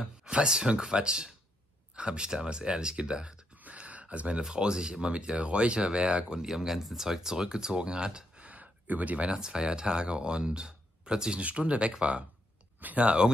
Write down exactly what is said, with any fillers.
Was für ein Quatsch, habe ich damals ehrlich gedacht. Als meine Frau sich immer mit ihrem Räucherwerk und ihrem ganzen Zeug zurückgezogen hat über die Weihnachtsfeiertage und plötzlich eine Stunde weg war. Ja, irgendwie